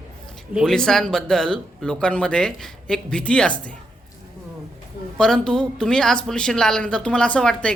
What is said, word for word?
पोलिसांबद्दल लोकांमध्ये एक भीती असते, परंतु तुम्ही आज पोलीस स्टेशनला आल्यानंतर तुम्हाला असं वाटतंय